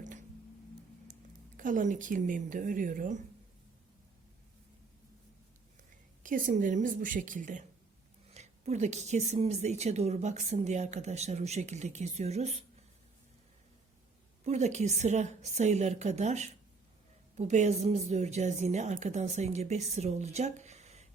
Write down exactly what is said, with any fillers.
Kalan iki ilmeğimi de örüyorum. Kesimlerimiz bu şekilde. Buradaki kesimimiz de içe doğru baksın diye arkadaşlar bu şekilde kesiyoruz. Buradaki sıra sayıları kadar bu beyazımızı da öreceğiz yine. Arkadan sayınca beş sıra olacak.